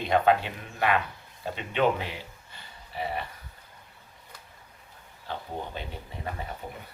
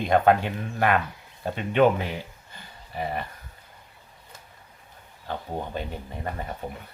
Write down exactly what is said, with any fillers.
นี่ครับฟันเห็นน้ำกับเป็นโยมนี่เอาปูเอาไปเน้นในน้ำนะครับผม